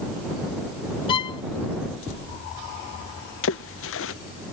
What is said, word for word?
(no speech)